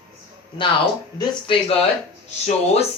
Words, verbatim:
Now this figure shows